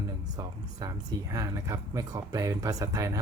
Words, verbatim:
หนึ่ง สอง สาม สี่ ห้านะครับไม่ขอแปลเป็นภาษาไทยนะ